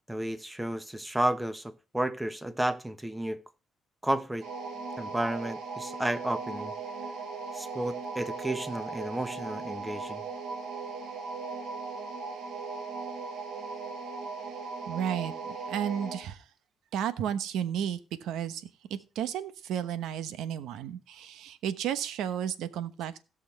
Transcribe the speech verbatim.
The way it shows the struggles of workers adapting to a new c- corporate environment is eye-opening. It's both educational and emotionally engaging. Right. And that one's unique because it doesn't villainize anyone. It just shows the complex